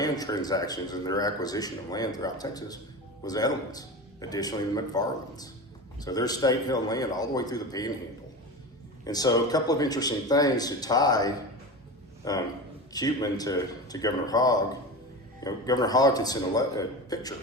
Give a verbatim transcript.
land transactions and their acquisition of land throughout Texas was Edelman's, additionally the McFarland's. So there's state-held land all the way through the Panhandle. And so a couple of interesting things to tie um, Koopman to, to Governor Hogg. You know, Governor Hogg had sent a, a picture